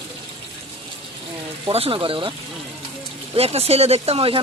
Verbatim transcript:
পড়াশোনা করে ওরা? ওই একটা ছেলে দেখতাম ওইখানে